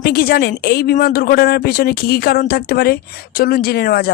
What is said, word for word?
আপনি কি জানেন এই বিমান দুর্ঘটনার পেছনে কী কী কারণ থাকতে পারে? চলুন জেনে নেওয়া যাক।